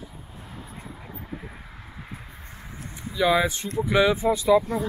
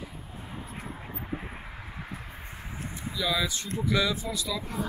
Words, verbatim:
Jeg er super glad for at stoppe, når